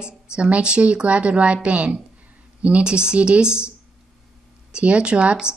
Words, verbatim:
So make sure you grab the right pen. You need to see these teardrops